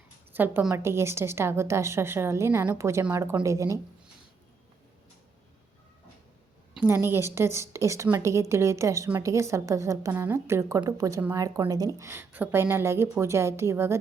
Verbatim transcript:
ಸ್ವಲ್ಪ ಮಟ್ಟಿಗೆ ಎಷ್ಟೆಷ್ಟು ಆಗುತ್ತೋ ಅಷ್ಟರಲ್ಲಿ ನಾನು ಪೂಜೆ ಮಾಡ್ಕೊಂಡಿದ್ದೀನಿ. ನನಗೆ ಎಷ್ಟೆಷ್ಟು ಎಷ್ಟು ಮಟ್ಟಿಗೆ ತಿಳಿಯುತ್ತೆ ಅಷ್ಟು ಮಟ್ಟಿಗೆ ಸ್ವಲ್ಪ ಸ್ವಲ್ಪ ನಾನು ತಿಳ್ಕೊಂಡು ಪೂಜೆ ಮಾಡ್ಕೊಂಡಿದ್ದೀನಿ. ಸೊ ಫೈನಲಾಗಿ ಪೂಜೆ ಆಯಿತು. ಇವಾಗ